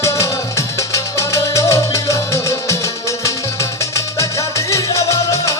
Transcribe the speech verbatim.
(no speech)